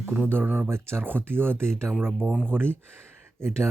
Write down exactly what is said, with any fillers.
কোনো ধরনের বাচ্চার ক্ষতি হতে এটা আমরা বহন করি। এটা